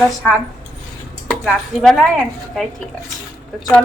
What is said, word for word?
স্বাদ রাত্রিবেলায় এটাই ঠিক আছে। তো চলো